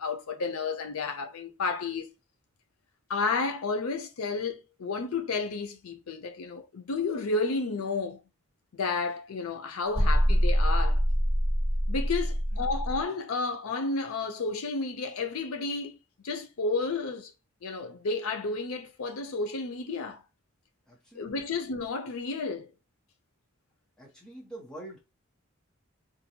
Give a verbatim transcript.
out for dinners and they are having parties. I always tell, want to tell these people that, you know, do you really know that, you know, how happy they are? Because o- on uh, on uh, social media, everybody just posts, you know, they are doing it for the social media, which Absolutely. is not real. Actually, the world